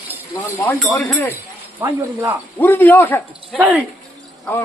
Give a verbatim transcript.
நான் வாங்கி வருகிறேன். வாங்கி வரீங்களா? உறுதியாக. சரி.